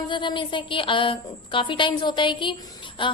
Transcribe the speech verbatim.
हमेशा कि काफी टाइम्स होता है कि